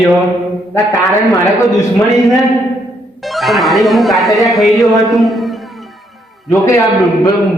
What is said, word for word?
ના કારણ મારે કોઈ દુશ્મની ને મારી હું કાતરિયા ખાઈ રહ્યો હતું. જો કે આ